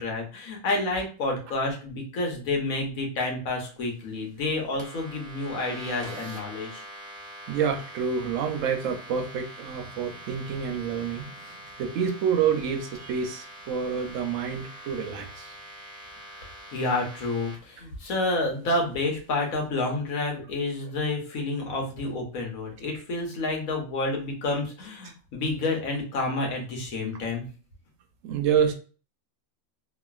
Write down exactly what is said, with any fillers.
subscribe. I like podcasts because they make the time pass quickly. They also give new ideas and knowledge. Yeah, true. Long drives are perfect uh, for thinking and learning. The peaceful road gives space for the mind to relax. Yeah, true. So the best part of long drive is the feeling of the open road. It feels like the world becomes bigger and calmer at the same time. Just